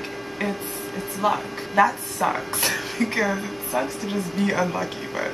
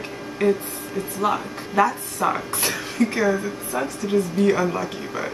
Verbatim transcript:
it's it's luck. That sucks because it sucks to just be unlucky, but